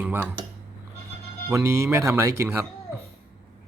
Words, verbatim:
บ้างวันนี้แม่ทำอะไรให้กินครับ